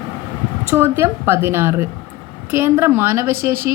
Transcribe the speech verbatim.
ചോദ്യം പതിനാറ്. കേന്ദ്ര മാനവശേഷി